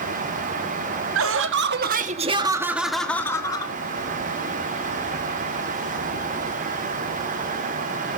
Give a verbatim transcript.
Oh my god!